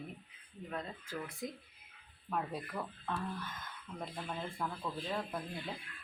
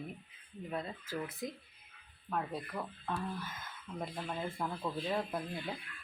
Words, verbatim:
ಇವಾಗ ಜೋಡಿಸಿ ಮಾಡಬೇಕು. ಆಮೇಲೆ ನಮ್ಮ ಮನೆಯವ್ರು ಸ್ನಾನಕ್ಕೆ ಹೋಗಿದ್ರೆ ಬಂದಮೇಲೆ